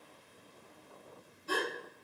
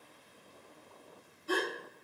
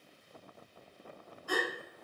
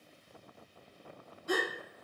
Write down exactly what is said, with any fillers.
(no speech)